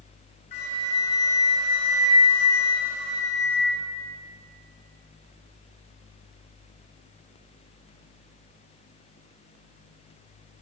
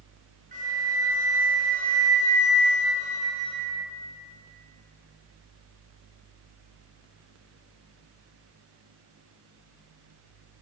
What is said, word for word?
(no speech)